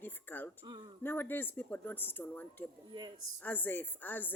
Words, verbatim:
difficult. Mm. Nowadays, people don't sit on one table. Yes. As if, as